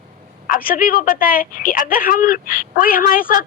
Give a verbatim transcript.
आप सभी को पता है कि अगर हम कोई हमारे साथ